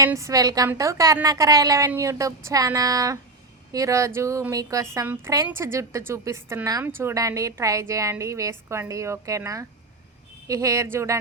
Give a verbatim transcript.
Friends, welcome to కర్ణాకర eleven YouTube channel. ఈరోజు మీకోసం French జుట్టు చూపిస్తున్నాం. చూడండి, ట్రై చేయండి, వేసుకోండి. ఓకేనా? ఈ హెయిర్ చూడండి.